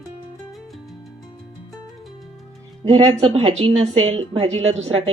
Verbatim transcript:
घरात जर भाजी नसेल, भाजीला दुसरा काही